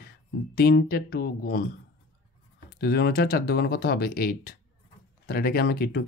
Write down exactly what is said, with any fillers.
তিনটে টু গুণ দুই দুগুণ চার, চার দুগুণ কত হবে এইট, তাহলে এটাকে আমি কি টু